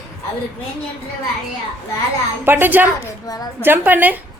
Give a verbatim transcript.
பட்டு jump jump பண்ணு.